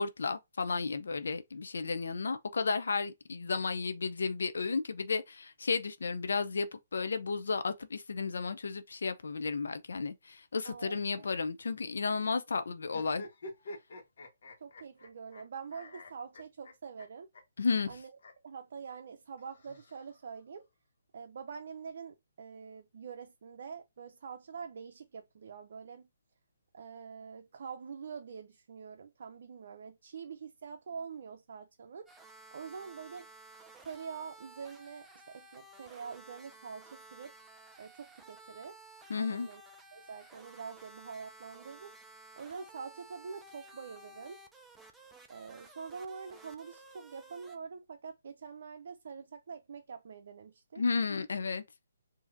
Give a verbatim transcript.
yoğurtla falan ye böyle bir şeylerin yanına. O kadar her zaman yiyebileceğim bir öğün ki bir de şey düşünüyorum biraz yapıp böyle buzluğa atıp istediğim zaman çözüp bir şey yapabilirim belki hani ısıtırım Oo, yaparım. Çünkü inanılmaz tatlı bir olay. çok keyifli görünüyor. Ben bu arada salçayı çok severim. Hı, Annem hatta yani sabahları şöyle söyleyeyim. Ee, babaannemlerin e, yöresinde böyle salçalar değişik yapılıyor. Böyle e, kavruluyor diye düşünüyorum. Tam bilmiyorum. Yani çiğ bir hissiyatı olmuyor salçanın. O yüzden böyle tereyağı üzerine işte ekmek tereyağı üzerine salça sürüp e, çok tüketiriz. hı hı. Annemler özellikle onu biraz da baharatlandırır. O yüzden salça tadına çok bayılırım. Ee, son zamanlarda hamur işi çok yapamıyorum fakat geçenlerde sarımsaklı ekmek yapmayı denemiştim. Hı, evet.